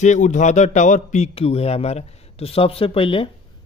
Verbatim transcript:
से ऊर्ध्वाधर tower P Q है हमारा। तो सबसे पहले